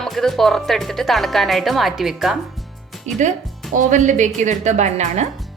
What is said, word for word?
നമുക്കിത് പുറത്തെടുത്തിട്ട് തണുക്കാനായിട്ട് മാറ്റി വെക്കാം. ഇത് ഓവനിൽ ബേക്ക് ചെയ്തെടുത്ത ബണ്ണാണ്.